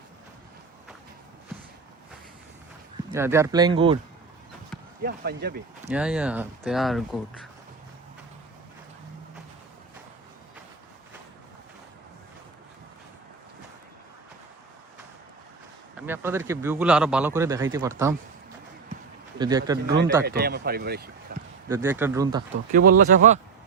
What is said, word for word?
Yeah, they are playing good. Yeah, Punjabi. Yeah, yeah, they are good. আমি আপনাদেরকে ভিউগুলো আরো ভালো করে দেখাইতে পারতাম যদি একটা ড্রোন থাকতো। যদি একটা ড্রোন থাকতো। কি বললা সাফা?